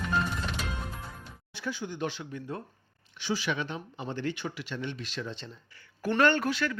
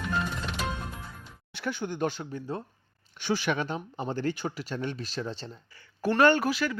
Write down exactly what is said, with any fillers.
নমস্কার সুধী দর্শকবৃন্দ, সুস্বাগতম আমাদের এই ছোট্ট চ্যানেল বিশ্ব রচনা। কুণাল ঘোষের